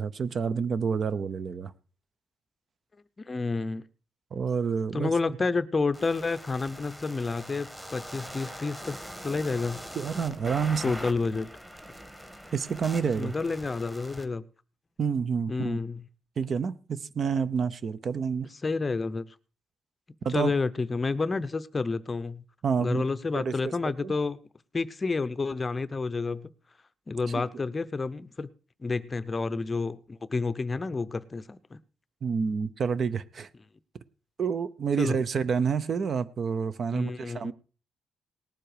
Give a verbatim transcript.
आपसे चार दिन का दो हजार वो ले लेगा। हम्म। और तो मेरे को बस लगता है जो टोटल है खाना पीना सब मिला के पच्चीस तीस तीस तक चला ही जाएगा। आराम आराम से टोटल बजट इससे कम ही रहेगा। उसमें कर लेंगे, आधा आधा हो जाएगा। हम्म हम्म हम्म। हम्म। ठीक है ना, इसमें अपना शेयर कर लेंगे। सही रहेगा फिर। बताओ। चलेगा, ठीक है, मैं एक बार ना डिस्कस कर लेता हाँ, हूँ, घर वालों से बात कर लेता डिस्कस हूँ, बाकी करके। तो फिक्स ही है, उनको जाना ही था वो जगह पे। एक बार ठीक बात है। करके फिर हम फिर देखते हैं, फिर और भी जो बुकिंग वुकिंग है ना वो करते हैं साथ में। हम्म चलो ठीक है। हम्म, तो मेरी चलो। साइड से डन है, फिर आप फाइनल मुझे शाम हम्म।